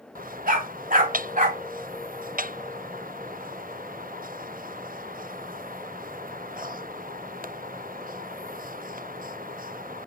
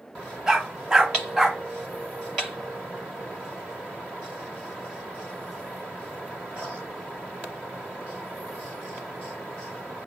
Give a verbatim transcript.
(no speech)